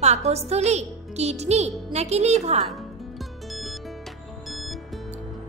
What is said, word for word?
পাকস্থলী, কিডনি নাকি লিভার?